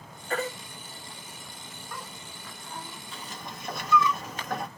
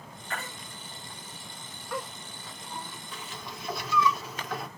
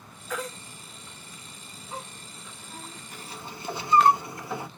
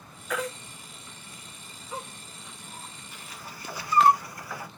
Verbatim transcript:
(no speech)